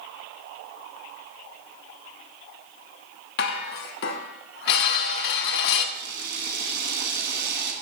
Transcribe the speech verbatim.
(no speech)